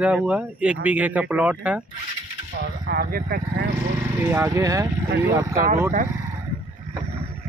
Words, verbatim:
हुआ एक बीघे का प्लॉट है और आगे तक है, ये आगे है, ये आपका रोड